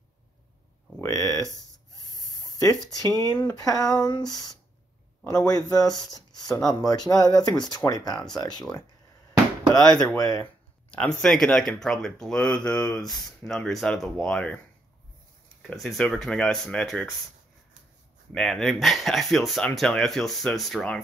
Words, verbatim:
with fifteen pounds on a weight vest. So not much. No, I think it was twenty pounds actually. But either way, I'm thinking I can probably blow those numbers out of the water. Because these overcoming isometrics, man, they, I feel, I'm telling you, I feel so strong